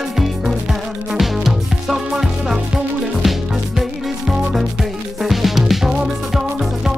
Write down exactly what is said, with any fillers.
(no speech)